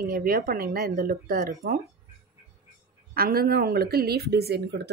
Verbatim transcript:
நீங்கள் வியர் பண்ணிங்கன்னா இந்த லுக் தான் இருக்கும். அங்கங்கே உங்களுக்கு லீஃப் டிசைன் கொடுத்து